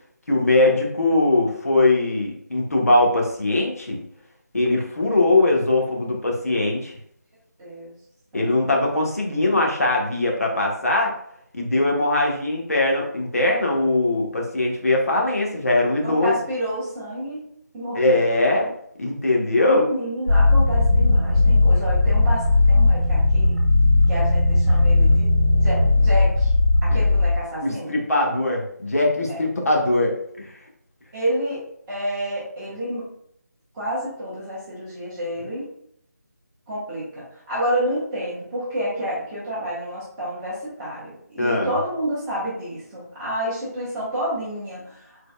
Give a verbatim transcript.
que o médico foi entubar o paciente, ele furou o esôfago do paciente. Meu Deus. Ele não estava conseguindo achar a via para passar e deu hemorragia interna, interna, o paciente veio à falência, já era um idoso. Aspirou o sangue e morreu. É, entendeu? Menino, acontece demais, tem coisa. Olha, tem um, tem um moleque aqui que a gente chama ele de Jack, Jack aquele boneco assassino. O estripador, Jack o estripador. É. Ele, é, ele, quase todas as cirurgias dele complica. Agora eu não entendo por que é que, que eu trabalho num hospital universitário. E ah. todo mundo sabe disso. A instituição todinha.